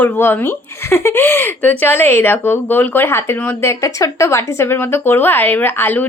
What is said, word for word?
করবো আমি। তো চলো এই দেখো গোল করে হাতের মধ্যে একটা ছোট্ট বাটি শেপের মতো করবো। আর এবার আলু